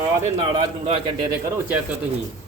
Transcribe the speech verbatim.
ਆ ਦੇ ਨਾੜਾ ਨੂੜਾ ਚੱਡੇ ਦੇ ਕਰੋ ਚੈੱਕ ਤੁਸੀਂ